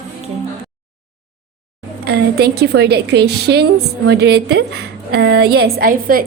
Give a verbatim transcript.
Okay. Uh, thank you for that questions, moderator. Uh, yes, I've heard